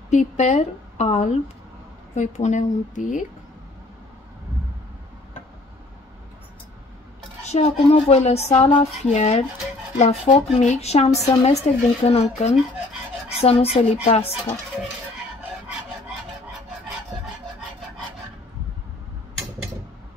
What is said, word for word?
Piper alb, voi pune un pic. Și acum o voi lăsa la fiert, la foc mic și am să mestec din când în când să nu se lipească.